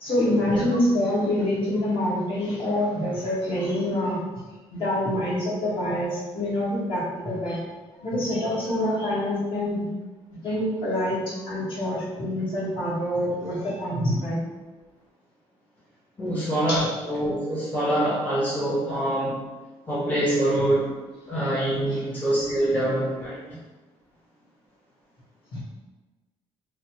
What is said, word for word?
So imagine a small village in the mountain or desert letting uh, down minds of the buyers may not be practical, right? But a set of solar panels can bring light and charge phones and power what the farmers right? Oh, solar, oh, solar also um, uh, plays a role uh, in social development.